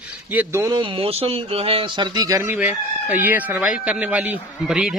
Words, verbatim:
ये दोनों मौसम जो है सर्दी गर्मी में ये सरवाइव करने वाली ब्रीड है।